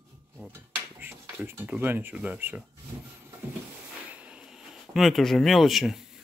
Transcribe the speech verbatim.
Вот. То есть ни туда, ни сюда, все. Ну, это уже мелочи.